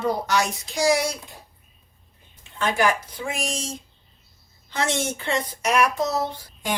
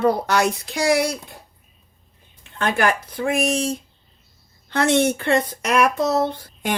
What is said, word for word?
little ice cake. I got three Honey Crisp apples and